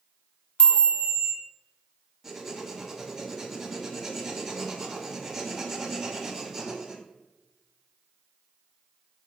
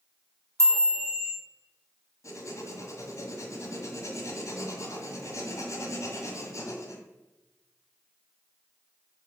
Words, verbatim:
(no speech)